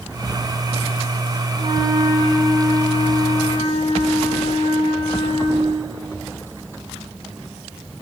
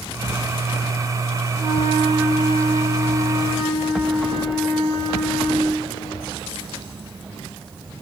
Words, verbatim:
(no speech)